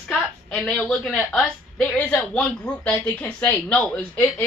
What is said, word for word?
and they're looking at us, there isn't one group that they can say, no, it's, it,